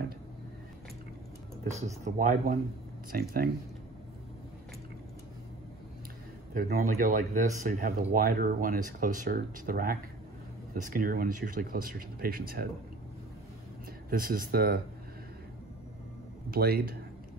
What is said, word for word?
This is the wide one, same thing. They would normally go like this, so you'd have the wider one is closer to the rack. The skinnier one is usually closer to the patient's head. This is the blade